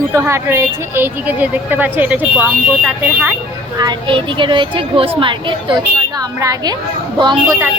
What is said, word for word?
দুটো হাট রয়েছে। এইদিকে যে দেখতে পাচ্ছ এটা হচ্ছে বঙ্গ তাঁতের হাট, আর এইদিকে রয়েছে ঘোষ মার্কেট। তো চলো আমরা আগে বঙ্গ তাঁতের